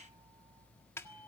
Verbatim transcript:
(no speech)